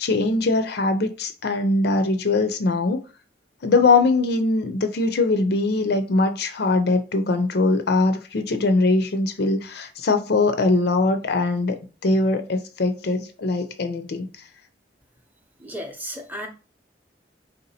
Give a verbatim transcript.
change our habits and uh, rituals now, the warming in the future will be like much harder to control. Our future generations will suffer a lot and they were affected like anything. Yes, and